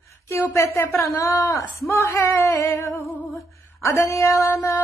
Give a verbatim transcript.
que o P T pra nós morreu. A Daniela não